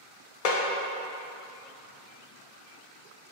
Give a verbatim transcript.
(no speech)